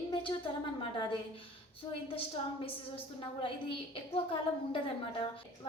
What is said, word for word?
Immature తనం అనమాట అది. సో ఇంత స్ట్రాంగ్ మెసేజ్ వస్తున్నా కూడా ఇది ఎక్కువ కాలం ఉండదన్నమాట.